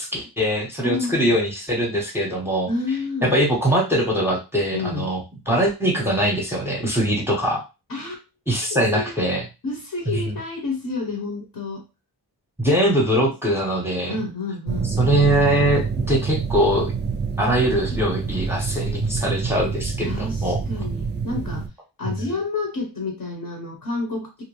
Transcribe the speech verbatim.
きってそれを作るうん。ようにしてるんですけれどうも、やっぱん。一個困ってることがあって、あうん。の、バラ肉がないんですよね、薄切りとか。あ、いっさいなくて。薄切りうん。ないですよね、ほんと。全部ブロックなので、うんうんうん。それで結構あらゆる料理が成立されちゃうんですけれども。確かに。なんか、アジアンマーケットみたいなあの、韓国き